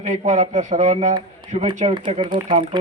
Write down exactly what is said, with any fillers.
एक बार आपल्या सर्वांना शुभेच्छा व्यक्त करतो, थांबतो.